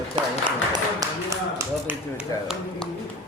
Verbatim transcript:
बहुत ऊँची ऊँचा है।